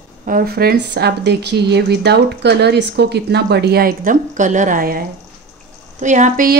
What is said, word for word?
और फ्रेंड्स आप देखिए ये विदाउट कलर इसको कितना बढ़िया एकदम कलर आया है। तो यहाँ पे ये